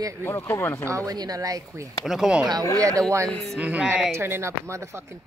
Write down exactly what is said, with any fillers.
We don't come on. Oh, when you don't like we. We don't come on. We are the ones mm-hmm. that are turning up motherfucking